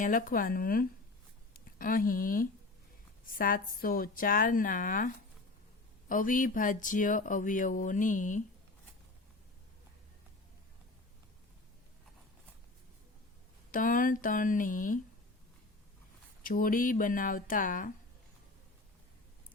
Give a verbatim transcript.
લખવાનું અહીં સાતસો ચાર ના અવિભાજ્ય અવયવોની ત્રણ ત્રણની જોડી બનાવતા